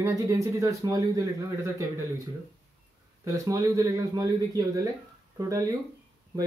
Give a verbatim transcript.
energy density তো small you দিয়ে লিখলাম, এটা তো ক্যাপিটাল ইউ ছিল, তাহলে স্মল ইউ দিয়ে লিখলাম, স্মল ইউ দিয়ে কী হবে তাহলে টোটাল ইউ বাই